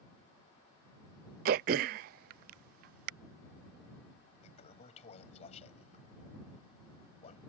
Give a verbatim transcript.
The Gerber toilet flushing. One